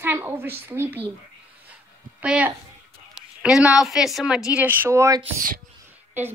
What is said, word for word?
time oversleeping. But yeah, here's my outfit, some Adidas shorts.